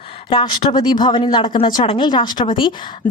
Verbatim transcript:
രാഷ്ട്രപതി ഭവനിൽ നടക്കുന്ന ചടങ്ങിൽ രാഷ്ട്രപതി